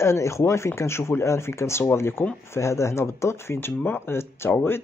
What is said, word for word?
الان اخوان فين كنشوفوا الان فين كنصور لكم، فهذا هنا بالضبط فين تما التعويض